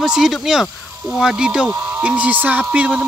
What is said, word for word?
masih hidup nih ya. Wadidaw, ini si sapi teman-teman.